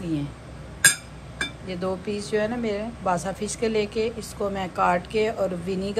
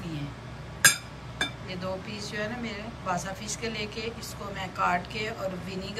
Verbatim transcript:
है। ये दो पीस जो है ना मेरे बासा फिश के लेके इसको मैं काट के और विनीगर